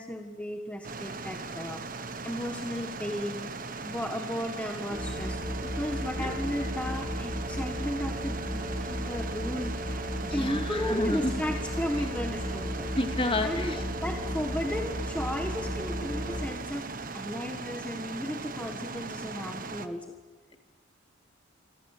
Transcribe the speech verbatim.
way to escape that uh, emotional pain, bo- boredom or stress. Because what happens is the excitement of the, the rule temporarily distracts from your discomfort. Yeah. And that forbidden choices can create a sense of aliveness and even if the consequences are harmful also.